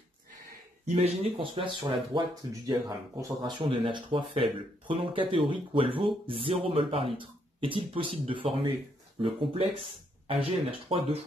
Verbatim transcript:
Imaginez qu'on se place sur la droite du diagramme, concentration de N H trois faible. Prenons le cas théorique où elle vaut zéro mol par litre. Est-il possible de former le complexe A G N H trois deux fois ?